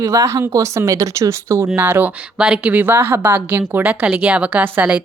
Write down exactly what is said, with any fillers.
వివాహం కోసం ఎదురు చూస్తూ ఉన్నారో వారికి వివాహ భాగ్యం కూడా కలిగే అవకాశాలు